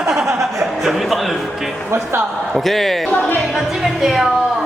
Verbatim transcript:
재미도 알려줄게. 멋있다. 오케이. 이거 찍을 때요.